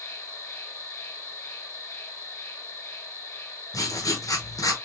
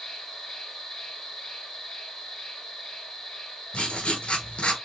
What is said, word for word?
(no speech)